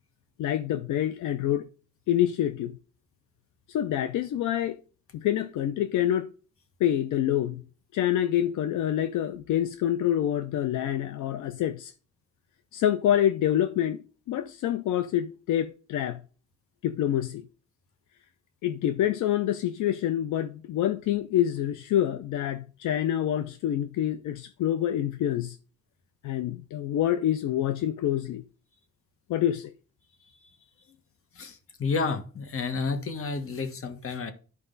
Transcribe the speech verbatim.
like the Belt and Road Initiative. So that is why when a country cannot pay the loan, China gain con- uh, like uh, gains control over the land or assets. Some call it development, but some calls it debt trap diplomacy. It depends on the situation, but one thing is sure that China wants to increase its global influence, and the world is watching closely. What do you say? Yeah, and another thing I like sometime I